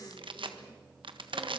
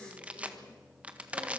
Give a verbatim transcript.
(no speech)